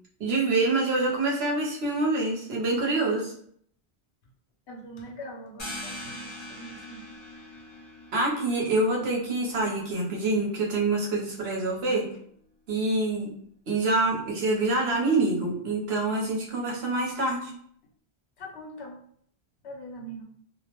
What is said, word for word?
de ver, mas eu já comecei a ver esse filme uma vez. É bem curioso. É bem legal, eu gosto bastante desse Aqui, eu vou ter que sair aqui rapidinho, que eu tenho umas coisas pra resolver. E, e já, já já me ligo. Então a gente conversa mais tarde. Tá bom, então. Beleza, amigo.